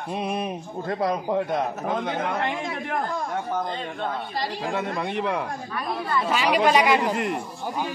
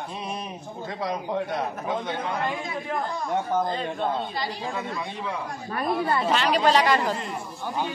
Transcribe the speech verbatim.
응, 우리 봐, 봐다. Yang paling mahal. Yang paling mahal. Jangan lupa like.